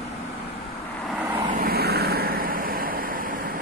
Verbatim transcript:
(no speech)